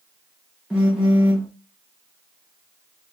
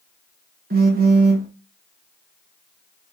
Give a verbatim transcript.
(no speech)